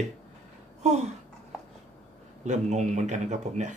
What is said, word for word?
เริ่มงงเหมือนกันนะครับผมเนี่ย